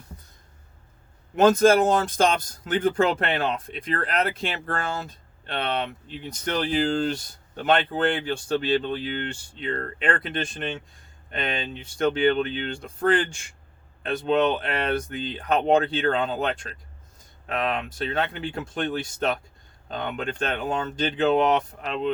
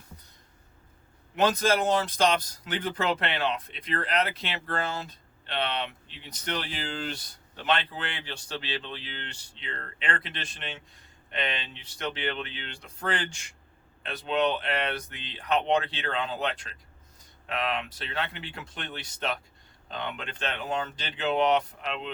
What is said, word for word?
once that alarm stops, leave the propane off. If you're at a campground, um, you can still use the microwave. You'll still be able to use your air conditioning, and you'll still be able to use the fridge as well as the hot water heater on electric. Um, so you're not going to be completely stuck. Um, but if that alarm did go off, I would